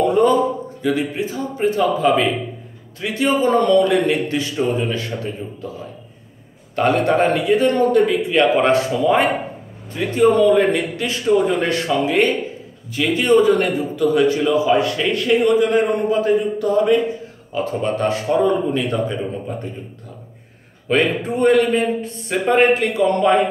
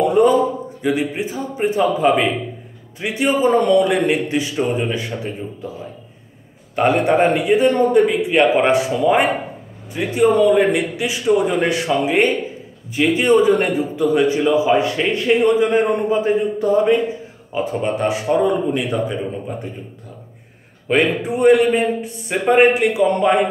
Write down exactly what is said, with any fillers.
মৌল যদি পৃথক পৃথকভাবে তৃতীয় কোনো মৌলের নির্দিষ্ট ওজনের সাথে যুক্ত হয়, তাহলে তারা নিজেদের মধ্যে বিক্রিয়া করার সময় তৃতীয় মৌলের নির্দিষ্ট ওজনের সঙ্গে যে যে ওজনে যুক্ত হয়েছিল হয় সেই সেই ওজনের অনুপাতে যুক্ত হবে, অথবা তা সরল গুণিতকের অনুপাতে যুক্ত হবে। When two elements separately combine